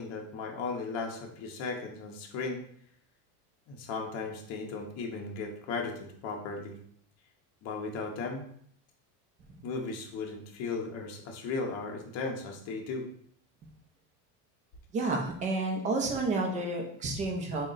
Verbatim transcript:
that might only last a few seconds on screen, and sometimes they don't even get credited properly. But without them, movies wouldn't feel as, as real or intense as they do. Yeah, and also another extreme job